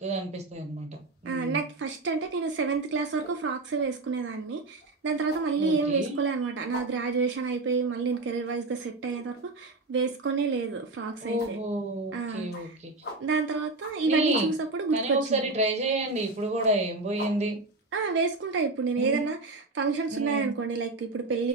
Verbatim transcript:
అనిపిస్తాయి అనమాట. నాకు ఫస్ట్ అంటే నేను సెవెంత్ క్లాస్ వరకు ఫ్రాక్స్ వేసుకునేదాన్ని. దాని తర్వాత మళ్ళీ ఏం ఓకే. వేసుకోలేదు అనమాట. నా గ్రాడ్యుయేషన్ అయిపోయి మళ్ళీ నేను కెరీర్ వైజ్గా సెట్ అయ్యేంత వరకు వేసుకొనే లేదు ఫ్రాక్స్ అయితే. ఓహో! ఆ, ఓకే. ఓకే. దాని తర్వాత ఇవన్నీ ఏయ్! చూసినప్పుడు కానీ ఒకసారి గుర్తుకొచ్చింది. ట్రై చేయండి. ఇప్పుడు కూడా ఏం పోయింది? ఆ! వేసుకుంటా ఇప్పుడు నేను హ్మ్. ఏదన్నా ఫంక్షన్స్ హ్మ్. ఉన్నాయనుకోండి, లైక్ ఇప్పుడు పెళ్లి